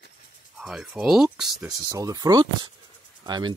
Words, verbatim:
Hi folks, this is Oldefruit. I'm in